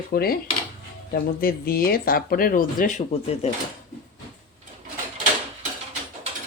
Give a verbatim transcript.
করে এটার মধ্যে দিয়ে তারপরে রোদ্রে শুকোতে দেব।